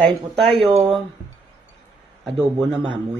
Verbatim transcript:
Kain po tayo. Adobo na mamoy.